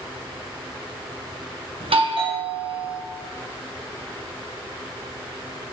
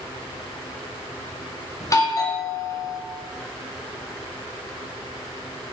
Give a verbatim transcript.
(no speech)